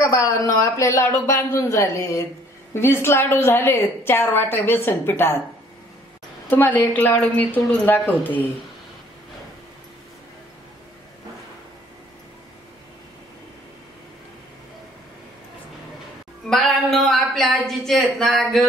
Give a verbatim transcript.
बाळांनो, आपले लाडू बांधून झालेत. वीस लाडू झालेत चार वाट्या बेसन पिठात. तुम्हाला एक लाडू मी तोडून दाखवते. बाळांनो, आपल्या आजीचे आहेत ना